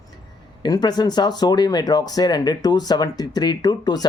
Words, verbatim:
In presence of sodium hydroxide and two seventy-three to two